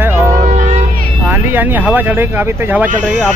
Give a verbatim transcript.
और आंधी यानी हवा चल रही है, काफ़ी तेज हवा चल रही है।